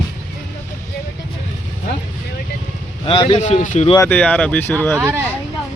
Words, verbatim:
हाँ अभी शुरुआत है यार, अभी शुरुआत है।